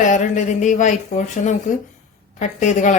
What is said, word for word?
പറയാറുണ്ട് ഇതിന്റെ ഈ വൈറ്റ് പോർഷൻ നമുക്ക് കട്ട് ചെയ്ത് കളയാം.